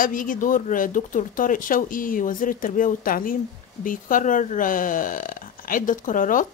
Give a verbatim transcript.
بيجي دور دكتور طارق شوقي وزير التربية والتعليم، بيقرر عدة قرارات